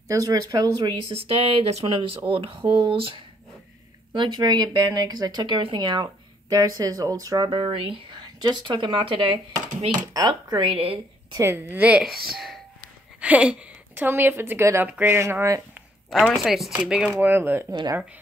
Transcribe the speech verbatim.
Those were his pebbles where he used to stay. That's one of his old holes. It looked very abandoned because I took everything out. There's his old strawberry. Just took him out today. We upgraded to this. Tell me if it's a good upgrade or not. I want to say it's too big of one, but whatever.